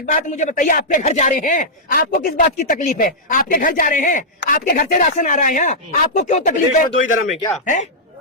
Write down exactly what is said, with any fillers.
बात मुझे बताइए, आपके घर जा रहे हैं, आपको किस बात की तकलीफ है? आपके घर जा रहे हैं, आपके घर से राशन आ रहा है, आपको क्यों तकलीफ है? दो ही धर्म है क्या है?